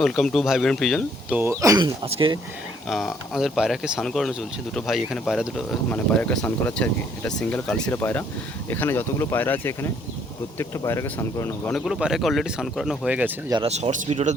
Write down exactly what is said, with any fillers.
Welcome to ভাই brain prison. তো আজকে আমাদের পায়রাকে স্নান করানো চলছে। দুটো ভাই এখানে পায়রা দুটো মানে পায়রাকে স্নান করাচ্ছে আর কি। এটা সিঙ্গেল কালশিরা পায়রা। এখানে যতগুলো পায়রা আছে এখানে প্রত্যেকটা পায়রাকে স্নান করানো হবে। অনেকগুলো পায়রাকে অলরেডি স্নান করানো হয়ে গেছে। যারা শর্টস ভিডিওটা